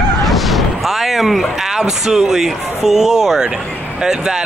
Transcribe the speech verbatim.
I am absolutely floored at that